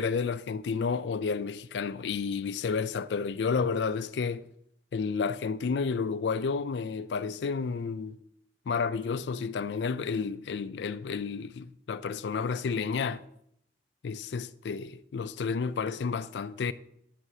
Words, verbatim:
del argentino odia al mexicano y viceversa, pero yo la verdad es que el argentino y el uruguayo me parecen maravillosos y también el, el- el- el- el- la persona brasileña es este, los tres me parecen bastante